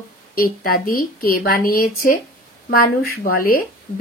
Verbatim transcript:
ইত্যাদি কে বানিয়েছে? মানুষ বলে